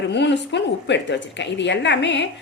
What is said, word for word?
ஒரு மூணு ஸ்பூன் உப்பு எடுத்து வச்சிருக்கேன். இது எல்லாமே